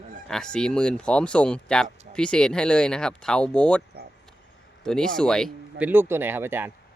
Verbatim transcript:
อ่ะสี่หมื่นพร้อมส่งจัดพิเศษให้เลยนะครับเทาโบ๊ทตัวนี้สวยเป็นลูกตัวไหนครับอาจารย์